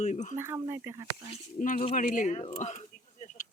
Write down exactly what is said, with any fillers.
নাখাম নাই দেখাত না গো ফাড়ি লাগি